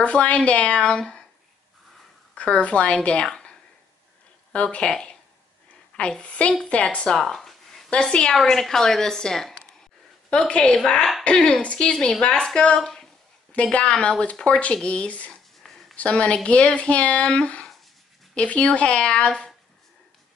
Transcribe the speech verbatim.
Curve line down, curve line down. Okay, I think that's all. Let's see how we're going to color this in. Okay, Va excuse me, Vasco da Gama was Portuguese, so I'm going to give him, if you have